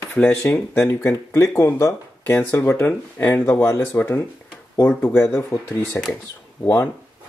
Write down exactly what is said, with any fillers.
flashing, then you can click on the cancel button and the wireless button all together for three seconds. One,